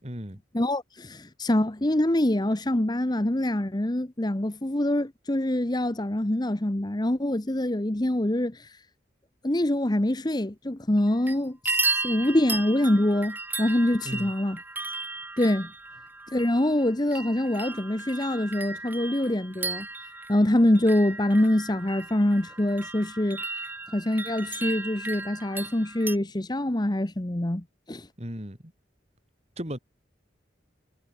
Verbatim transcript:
嗯然后小，因为他们也要上班嘛，他们两人两个夫妇都是就是要早上很早上班。然后我记得有一天我就是那时候我还没睡，就可能四五点五点多，然后他们就起嗯床了。对，对，然后我记得好像我要准备睡觉的时候，差不多六点多，然后他们就把他们的小孩儿放上车，说是好像要去，就是把小孩儿送去学校吗，还是什么的？嗯，这么